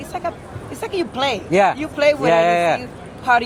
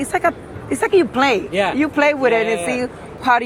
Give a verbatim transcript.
It's like a, it's like you play. Yeah. You play with yeah, it and yeah, see. Party